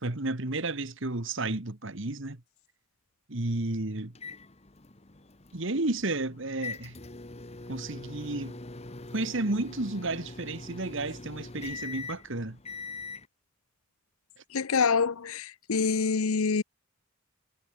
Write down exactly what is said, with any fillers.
Foi a minha primeira vez que eu saí do país, né? E, e é isso, é, é conseguir conhecer muitos lugares diferentes e legais, ter uma experiência bem bacana. Legal. E